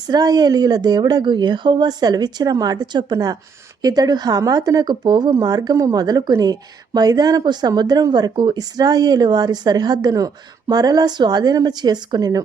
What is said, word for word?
ఇశ్రాయేలీయుల దేవుడగు యెహోవా సెలవిచ్చిన మాట చొప్పున ఇతడు హమాతునకు పోవు మార్గము మొదలుకుని మైదానపు సముద్రం వరకు ఇశ్రాయేలు వారి సరిహద్దును మరలా స్వాధీనము చేసుకునెను.